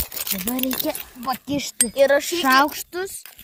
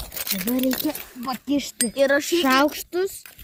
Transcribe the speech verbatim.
Dabar reikia pakišti ir šaukštus.